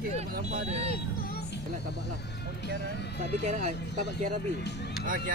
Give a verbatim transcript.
Nampak-nampak dia. Yalah tabak lah. Oh, Kiara. Tadi Kiara A, tabak Kiara B. Ah,